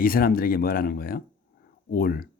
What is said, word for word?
이 사람들에게 뭐라는 거예요? 올.